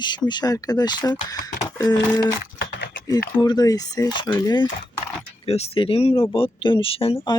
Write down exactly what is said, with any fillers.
Düşmüş arkadaşlar. Ee, ilk burada ise şöyle göstereyim. Robot dönüşen